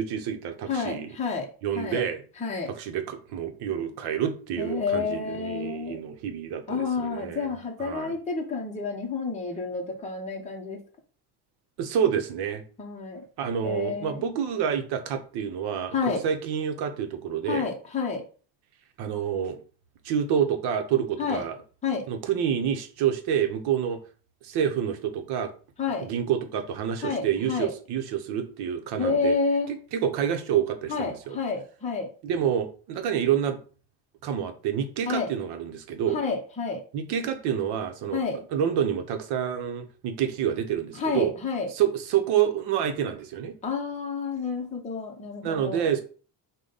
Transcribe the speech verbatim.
じ過ぎたらタクシー呼んで、はいはいはい、タクシーでもう夜帰るっていう感じの日々だったですね。あ、じゃあ働いてる感じは日本にいるのと変わらない感じですか？そうですね。はい、あの、まあ、僕がいた課っていうのは、はい、国際金融課っていうところで、はいはい、あの中東とかトルコとかの国に出張して向こうの政府の人とか、はい、銀行とかと話をして融資を、はいはい、融資をするっていう課なんで、結構海外出張多かったりしたんですよ。はいはい、でも中にはいろんな課もあって日系課っていうのがあるんですけど、はいはい、日系課っていうのはその、はい、ロンドンにもたくさん日系企業が出てるんですけど、はいはい、そ, そこの相手なんですよね。あー、なるほど、なるほど。なので